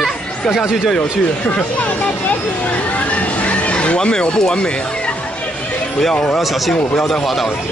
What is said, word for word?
掉下去就有趣了。完美，我不完美啊！不要，我要小心，我不要再滑倒了。